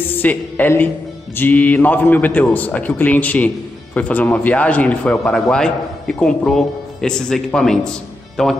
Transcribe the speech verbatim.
C L de nove mil B T Us. Aqui o cliente foi fazer uma viagem, ele foi ao Paraguai e comprou esses equipamentos. Então